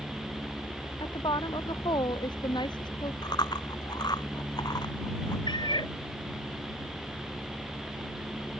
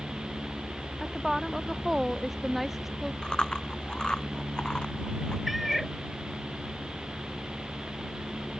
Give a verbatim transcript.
At the bottom of the hole is the nicest place.